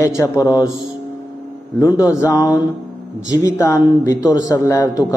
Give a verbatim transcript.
hecha poros lundo zaun jivitan bitor sarlev tuka